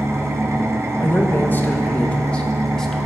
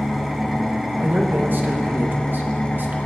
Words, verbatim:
Under advanced study commitments.